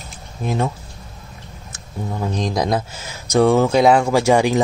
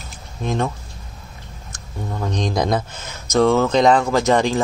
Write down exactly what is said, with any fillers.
Ayan o. No, nanghihina na. So, kailangan ko ma-jarring